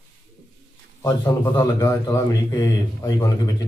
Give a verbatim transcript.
ਅੱਜ ਸਾਨੂੰ ਪਤਾ ਲੱਗਾ, ਇਤਲਾ ਮਿਲੀ ਕਿ ਆਈਕਨ ਦੇ ਵਿੱਚ